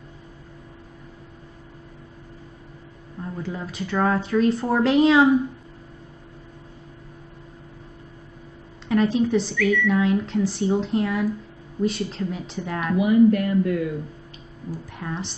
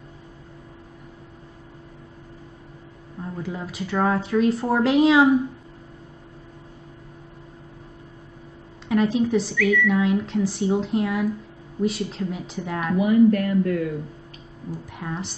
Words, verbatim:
I would love to draw a three four bam. And I think this eight nine concealed hand, we should commit to that. One bamboo. We'll pass